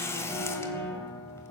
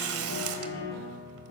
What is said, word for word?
(no speech)